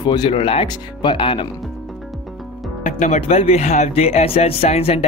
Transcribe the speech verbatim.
four hundred lakhs per annum. At number twelve, we have J S H Science and